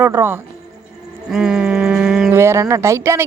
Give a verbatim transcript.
விடுறோம். வேற என்ன டைட்டானிக்